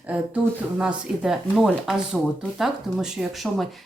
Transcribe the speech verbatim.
Тут у нас іде ноль азоту, так? Тому що якщо ми